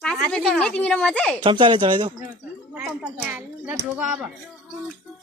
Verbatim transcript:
चम्चाले चढाइदेऊ।